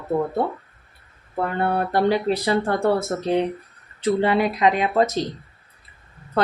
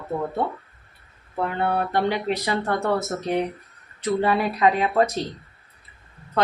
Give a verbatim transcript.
આવતો હતો, પણ તમને ક્વેશ્ચન થતો હશે કે ચૂલાને ઠાર્યા પછી